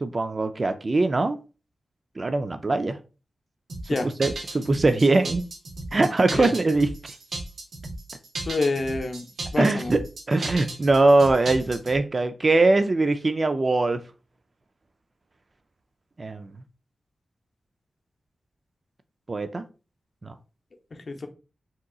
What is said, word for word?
Supongo que aquí, ¿no? Claro, en una playa. Ya. Supuse, supuse bien. ¿A cuál le diste? Eh, no, ahí se pesca. ¿Qué es Virginia Woolf? Eh, ¿Poeta? No. Escritor.